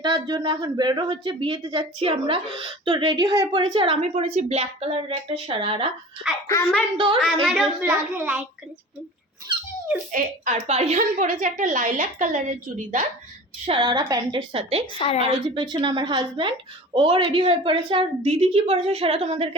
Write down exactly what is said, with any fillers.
তার জন্য এখন বেরোনো হচ্ছে, বিয়েতে যাচ্ছি আমরা। তো রেডি হয়ে পড়েছি আর আমি পরেছি ব্ল্যাক কালারের একটা শারারা। আমার আমারও ব্লগে লাইক করে আর পারিয়ান পরেছে একটা লাইলাক কালারের চুড়িদার শারারা প্যান্টের সাথে। আর ওই যে পেছনে আমার হাজব্যান্ড, ও রেডি হয়ে পড়েছে। আর দিদি কি পরেছে সেটা তোমাদেরকে